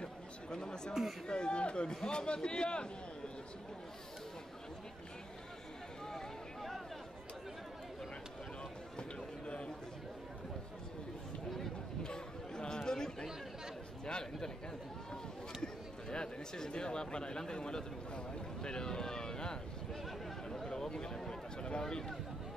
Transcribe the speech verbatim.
Cuando me hacemos una cita de gin tonic. ¡Oh, Matías! Ya, la inteligente. Ya, en ese sentido va para adelante como el otro. Pero nada, no probó porque la está sola con